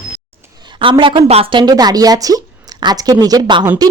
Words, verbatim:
আমরা এখন বাস স্ট্যান্ডে দাঁড়িয়ে আছি আজকে নিজের বাহনটি